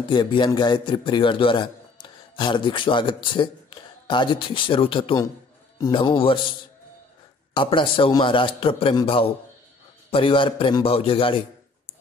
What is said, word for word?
અભિયાન ગાયત્રી પરિવાર દ્વારા હાર્દિક સ્વાગત છે। આજથી શરૂ થતું નવું વર્ષ આપણા સૌમાં રાષ્ટ્ર પ્રેમ ભાવ, પરિવાર પ્રેમ ભાવ જગાડે